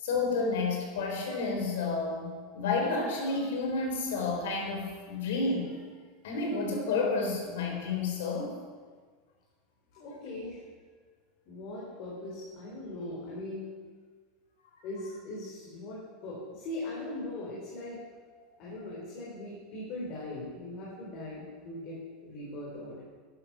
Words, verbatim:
So the next question is, uh, why do actually humans uh, kind of dream? I mean, what's the purpose my dreams serve? Okay, what purpose? I don't know. I mean, is is what pur- see? I don't know. It's like I don't know. It's like we people die. You have to die to get rebirth or whatever.